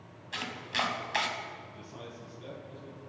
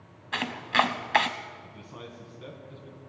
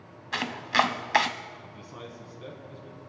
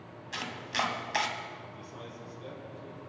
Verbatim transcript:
The science of step is what?